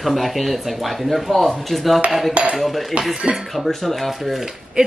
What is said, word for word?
come back in and it's like wiping their paws, which is not that big of a deal, but it just gets cumbersome after. It's